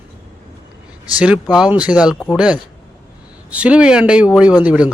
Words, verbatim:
சிறு பாவம் செய்தால் கூட சிலுவை அண்டை ஓடி வந்து விடுங்கள்.